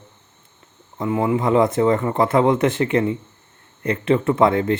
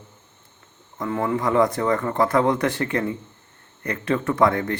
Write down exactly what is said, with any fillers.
ওর মন ভালো আছে, ও এখনও কথা বলতে শেখেনি, একটু একটু পারে, বেশি